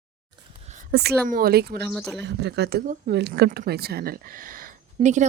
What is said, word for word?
அஸ்ஸலாமு அலைக்கும் வரஹ்மத்துல்லாஹி வபரகாத்துஹு. Welcome to my channel. இன்றைக்கி